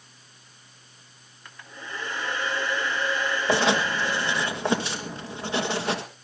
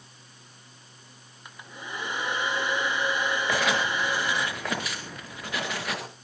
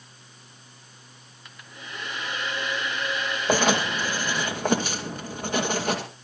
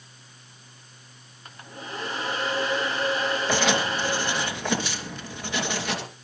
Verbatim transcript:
(no speech)